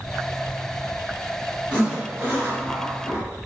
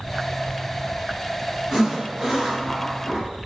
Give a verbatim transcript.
(no speech)